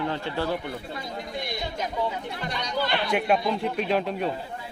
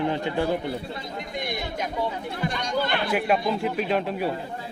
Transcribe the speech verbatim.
Nah, cek dua puluh. Cek kapum tipik daun temjo.